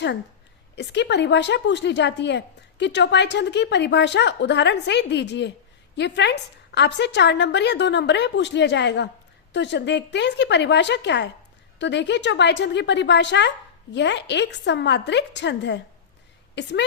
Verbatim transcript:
छंद, इसकी परिभाषा पूछ ली जाती है कि चौपाई छंद की परिभाषा उदाहरण से दीजिए। ये फ्रेंड्स आपसे चार नंबर या दो नंबर में पूछ लिया जाएगा। तो देखते हैं इसकी परिभाषा क्या है। तो देखिए चौपाई छंद की परिभाषा, यह एक सममात्रिक छंद है। इसमें